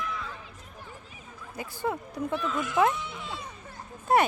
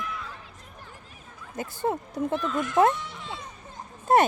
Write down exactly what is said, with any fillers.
দেখছো তুমি কত গুড বয়। তাই